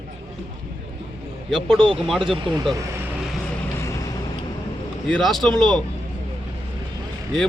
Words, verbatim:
ఎప్పుడూ ఒక మాట చెబుతూ ఉంటారు, ఈ రాష్ట్రంలో ఏ